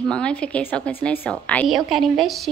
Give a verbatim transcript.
Mãe, fiquei só com esse lençol. Aí eu quero investir